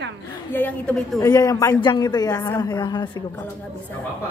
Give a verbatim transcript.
Ya yang hitam itu. Iya yang panjang itu ya. Ya, ya, ya. Kalau nggak bisa.